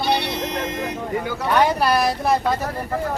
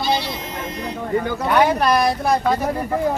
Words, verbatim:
రైతుల